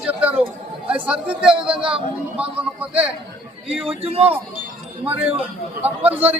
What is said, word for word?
చెప్పారు అది సరిదిద్దే విధంగా ముందు పాల్గొనకపోతే ఈ ఉద్యమం మరియు తప్పనిసరిగా